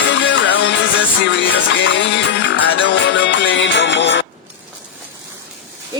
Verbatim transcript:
Around is a serious game. I don't wanna play no more.